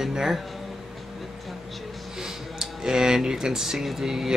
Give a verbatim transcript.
in there, and you can see the